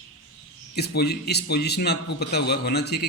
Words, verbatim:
इस पोजि इस पोजीशन में आपको पता हुआ होना चाहिए कि